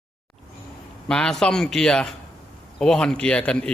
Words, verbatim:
มาซ่อมเกียร์โอเวอร์ฮอนเกียร์กันอีก